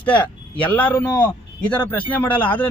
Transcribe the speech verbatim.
ಅಷ್ಟೇ. ಎಲ್ಲರೂ ಈ ಥರ ಪ್ರಶ್ನೆ ಮಾಡಲ್ಲ. ಆದರೆ